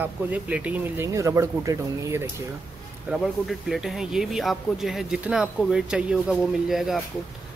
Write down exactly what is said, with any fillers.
आपको जो प्लेटें ही मिल जाएंगी, रबड़ कोटेड होंगी। ये देखिएगा रबड़ कोटेड प्लेटें हैं। ये भी आपको जो है जितना आपको वेट चाहिए होगा वो मिल जाएगा आपको।